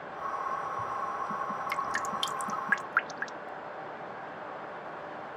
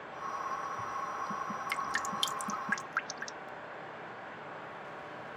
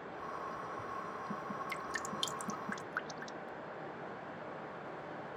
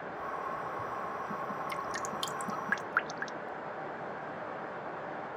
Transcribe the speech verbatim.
(no speech)